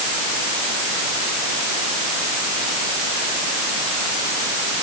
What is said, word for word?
(no speech)